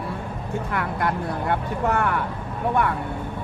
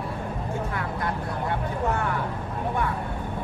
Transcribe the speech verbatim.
ทิศทางการเมืองครับคิดว่าระหว่าง